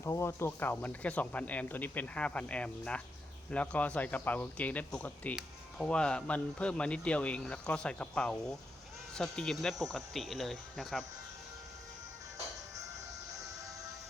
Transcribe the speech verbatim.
เพราะว่าตัวเก่ามันแค่ สองพัน แอมป์ตัวนี้เป็น ห้าพัน แอมป์นะแล้วก็ใส่กระเป๋ากางเกงได้ปกติเพราะว่ามันเพิ่มมานิดเดียวเองแล้วก็ใส่กระเป๋าสตรีมได้ปกติเลยนะครับ